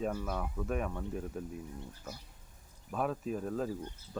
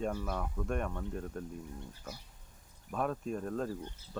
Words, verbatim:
ಯನ್ನ ಹೃದಯ ಮಂದಿರದಲ್ಲಿ ನಿಮಿತ್ತ ಭಾರತೀಯರೆಲ್ಲರಿಗೂ